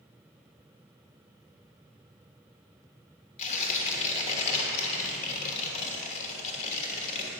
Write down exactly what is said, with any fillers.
(no speech)